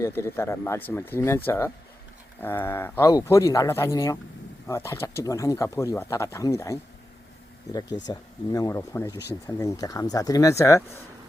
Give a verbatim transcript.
들에 따라 말씀을 드리면서 어, 어우 벌이 날아다니네요. 어, 달짝지근하니까 벌이 왔다 갔다 합니다. 이렇게 해서 익명으로 보내주신 선생님께 감사드리면서